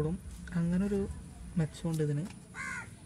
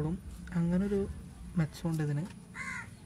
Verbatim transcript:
അങ്ങനൊരു മെച്ചമുണ്ട് ഇതിന്.